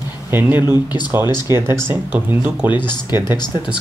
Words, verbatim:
Henry Louis किस college के अध्यक्ष हैं? तो हिंदू कॉलेज के अध्यक्ष थे। तो